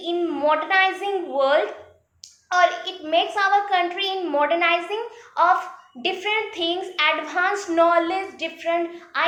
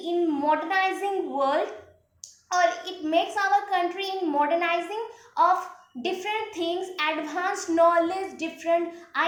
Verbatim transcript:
in modernizing world, or it makes our country in modernizing of different things, advanced knowledge, different